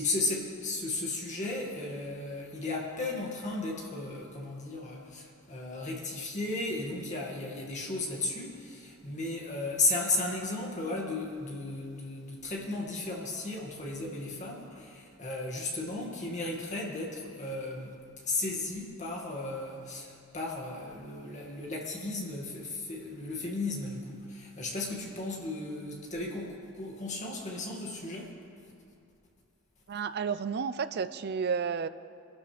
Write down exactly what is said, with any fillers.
Ce, ce, ce sujet, euh, il est à peine en train d'être, euh, comment dire, euh, rectifié, et donc il y a, il y a, il y a des choses là-dessus. Mais euh, c'est un, un exemple voilà, de, de, de, de traitement différencié entre les hommes et les femmes, euh, justement, qui mériterait d'être euh, saisi par, euh, par euh, l'activisme, le féminisme. Je ne sais pas ce que tu penses de... Tu avais conscience, connaissance de ce sujet ? Alors non, en fait, tu... Euh...